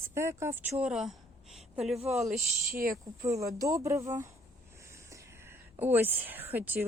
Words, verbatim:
Спека вчора, полювали ще, купила добрива. Ось, хотіла